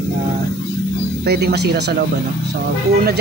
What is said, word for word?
na pwedeng masira sa loob, ano. So, una